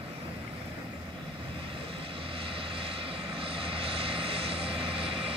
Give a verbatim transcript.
(no speech)